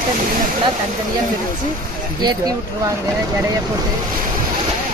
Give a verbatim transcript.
மீனை ஃபுல்லாக தனித்தனியாக பிரித்து ஏற்றி விட்டுருவாங்க இடைய போட்டு.